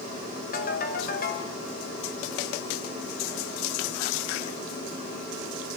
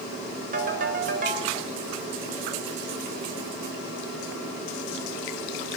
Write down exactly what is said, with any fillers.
(no speech)